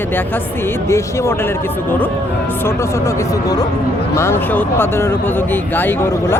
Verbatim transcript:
দেখাচ্ছি দেশি মডেলের কিছু গরু, ছোট ছোট কিছু গরু, মাংস উৎপাদনের উপযোগী গাই গরুগুলা।